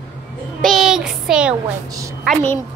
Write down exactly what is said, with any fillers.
big sandwich. I mean